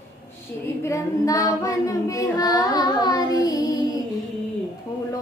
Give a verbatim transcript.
श्री वृंदावन बिहारी फूलों